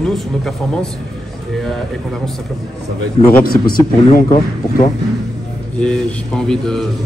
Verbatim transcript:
nous sur nos performances et, euh, et qu'on avance simplement. L'Europe, c'est possible pour Lyon encore, pour toi? Et j'ai pas envie de